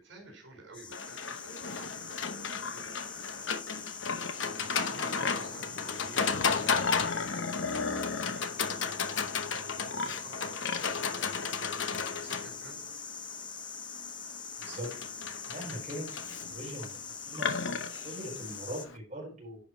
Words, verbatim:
بتسهّل الشغل أوي وتخلّي أصلًا الواحد يبقى مرتاح ومش مُرهَق وهي بتشتغل صح الكلام؟ بالضبط. مهما كانت التكنولوجيا متقدمة، خبرة المُربّي برضه